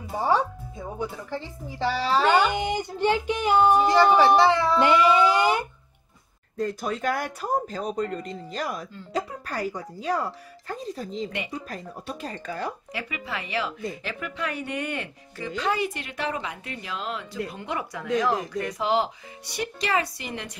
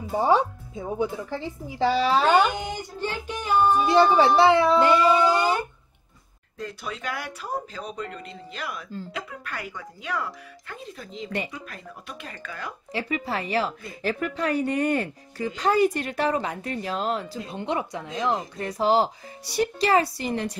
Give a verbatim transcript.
한번 배워보도록 하겠습니다. 네, 준비할게요. 준비하고 만나요. 네. 네, 저희가 처음 배워볼 요리는요, 음. 애플파이거든요. 상일이사님, 네. 애플파이는 어떻게 할까요? 애플파이요? 네. 애플파이는 그 네. 파이지를 따로 만들면 좀 네. 번거롭잖아요. 네, 네, 네. 그래서 쉽게 할 수 있는